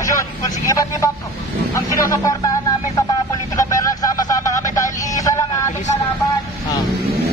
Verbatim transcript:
Kung sige ba't iba po, ang sinusuportahan namin sa mga politiko pero nagsama-sama kami dahil iisa lang ang aming kalaban.